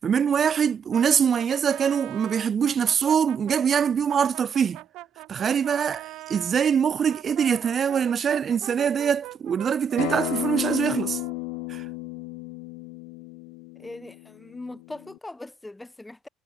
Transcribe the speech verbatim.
فمن واحد وناس مميزة كانوا ما بيحبوش نفسهم جاب يعمل بيهم عرض ترفيهي. تخيلي بقى ازاي المخرج قدر يتناول المشاعر الإنسانية ديت ولدرجة ان انت قاعد في الفيلم مش عايزه يخلص. يعني متفقة، بس بس محتاج